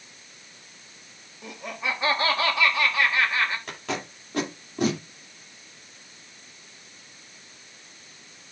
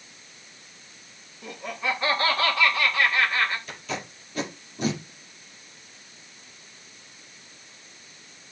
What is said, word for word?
(no speech)